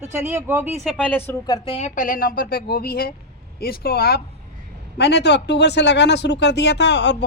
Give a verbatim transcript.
तो चलिए गोभी से पहले शुरू करते हैं। पहले नंबर पे गोभी है, इसको आप मैंने तो अक्टूबर से लगाना शुरू कर दिया था और